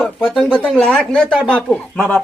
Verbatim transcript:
પતંગ પતંગ લાયક ને તાર બાપુ. મા બાપ